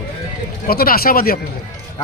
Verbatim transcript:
কতটা আশাবাদী আপনাদের?